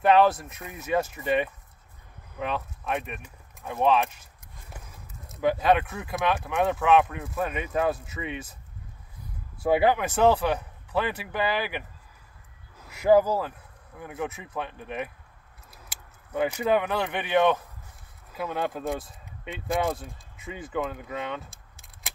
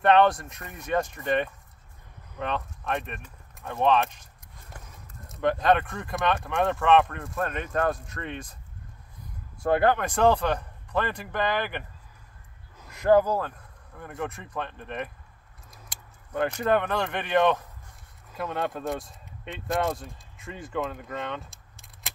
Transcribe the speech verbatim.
thousand trees yesterday. Well, I didn't. I watched. But had a crew come out to my other property. We planted eight thousand trees. So I got myself a planting bag and a shovel, and I'm going to go tree planting today. But I should have another video coming up of those eight thousand trees going in the ground.